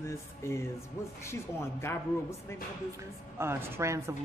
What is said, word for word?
This is, what, she's on Gabriel, what's the name of her business? Uh, Strands of